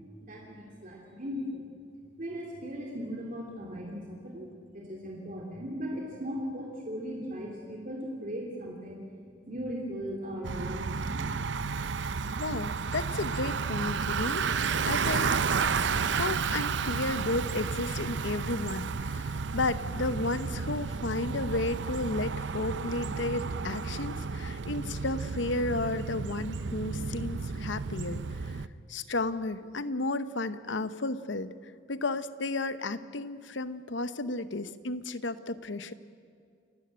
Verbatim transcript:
That makes life meaningful. Whereas fear is more about avoiding suffering, which is important, but it's not what truly drives people to create something beautiful or meaningful. Wow, that's a great point, you know. I think hope and fear both exist in everyone. But the ones who find a way to let hope lead their actions instead of fear are the one who seems happier, stronger, and more fun uh, fulfilled because they are acting from possibilities instead of the pressure.